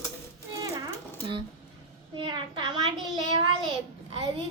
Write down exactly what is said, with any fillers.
టమాటీ లేవాలి అది